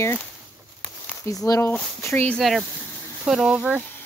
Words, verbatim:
here. These little trees that are put over